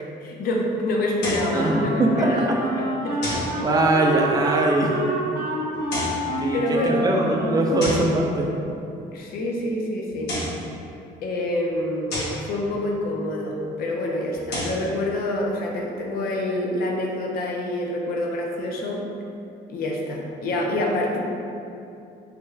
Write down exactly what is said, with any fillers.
No, no me esperaba, no me esperaba. Vaya, ay. Qué, Pero qué, qué bueno, feo, ¿no? Qué feo esa parte. sí, sí, sí, sí. Em, fue un poco incómodo, pero bueno, ya está. Lo recuerdo, o sea, te- tengo el- la anécdota y el recuerdo gracioso y ya está. Y, a- y aparte,